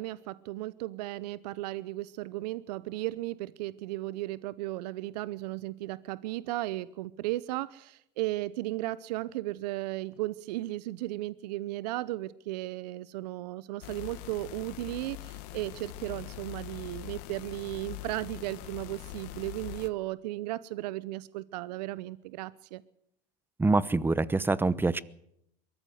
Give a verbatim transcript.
A me ha fatto molto bene parlare di questo argomento, aprirmi, perché ti devo dire proprio la verità, mi sono sentita capita e compresa e ti ringrazio anche per eh, i consigli, i suggerimenti che mi hai dato perché sono, sono stati molto utili e cercherò insomma di metterli in pratica il prima possibile. Quindi io ti ringrazio per avermi ascoltata, veramente, grazie. Ma figurati, è stata un piace